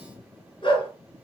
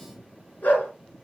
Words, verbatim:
(no speech)